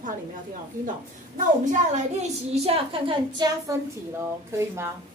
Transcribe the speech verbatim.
它里面要听好听懂。那我们现在来练习一下，看看加分题喽，可以吗？